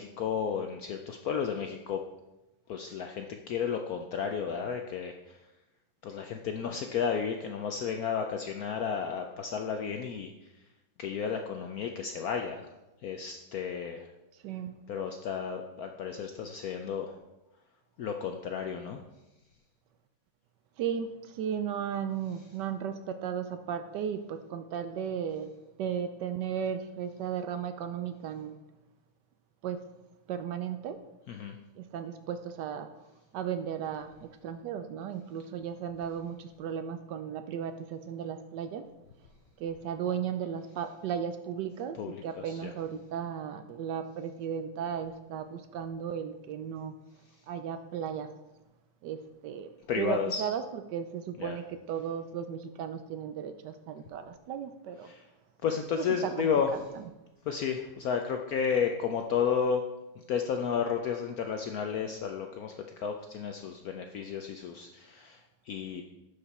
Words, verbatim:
México, en ciertos pueblos de México, pues la gente quiere lo contrario, ¿verdad? De que pues la gente no se queda a vivir, que nomás se venga a vacacionar, a, a pasarla bien y que ayude a la economía y que se vaya. Este, Sí. pero está, al parecer está sucediendo lo contrario, ¿no? Sí, sí, no han, no han respetado esa parte y pues con tal de, de tener esa derrama económica pues permanente, Ujú. están dispuestos a, a vender a extranjeros, ¿no? Incluso ya se han dado muchos problemas con la privatización de las playas, que se adueñan de las playas públicas y que Públicas, ya. apenas ahorita la presidenta está buscando el que no haya playas este, Privadas, privatizadas porque se ya. supone que todos los mexicanos tienen derecho a estar en todas las playas, pero Pues pues está entonces, complicado digo, también. pues sí, o sea, creo que como todo de estas nuevas rutas internacionales, a lo que hemos platicado, pues tiene sus beneficios y sus y